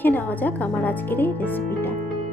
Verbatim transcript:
দেখে নেওয়া যাক আমার আজকের এই রেসিপিটা।